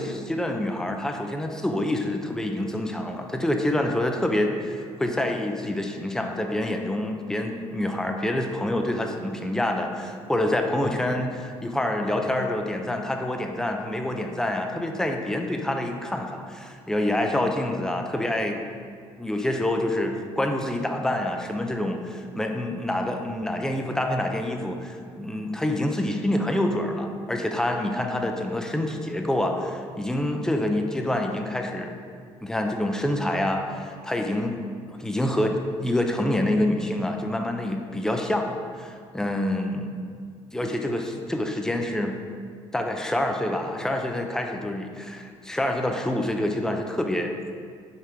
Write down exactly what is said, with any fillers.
阶段的女孩，她首先她自我意识特别已经增强了，在这个阶段的时候，她特别会在意自己的形象，在别人眼中，别人女孩、别的朋友对她怎么评价的，或者在朋友圈一块儿聊天的时候点赞，她给我点赞，她没给我点赞呀，特别在意别人对她的一个看法，也也爱照镜子啊，特别爱。有些时候就是关注自己打扮呀、啊，什么这种没哪个哪件衣服搭配哪件衣服，嗯，他已经自己心里很有准了，而且他你看他的整个身体结构啊，已经这个你阶段已经开始，你看这种身材啊，他已经已经和一个成年的一个女性啊，就慢慢的比较像，嗯，而且这个这个时间是大概十二岁吧，十二岁他开始就是十二岁到十五岁这个阶段是特别。